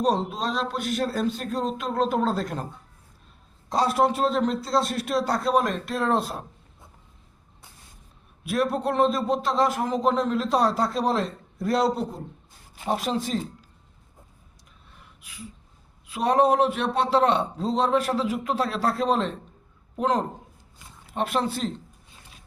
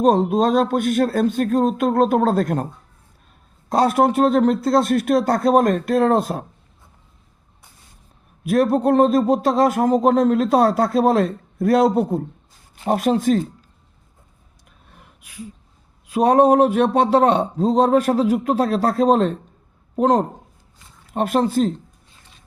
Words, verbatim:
ভূগোল দু হাজার পঁচিশের এমসিকিউর উত্তরগুলো তোমরা দেখে নাও। কার্স্ট অঞ্চলে যে মৃত্তিকা সৃষ্টি হয় তাকে বলে টেরেরোসা। যে উপকূল নদী উপত্যকা সমকর্ণে মিলিত হয় তাকে বলে রিয়া উপকূল, অপশান সি। সোয়ালো হলো যে পথ দ্বারা ভূগর্ভের সাথে যুক্ত থাকে তাকে বলে পোনর, অপশান সি।